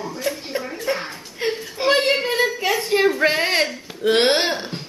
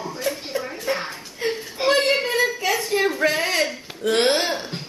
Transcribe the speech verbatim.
Where's your bread? Oh, you're gonna catch your bread. Uh.